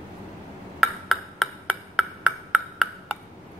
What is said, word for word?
(no speech)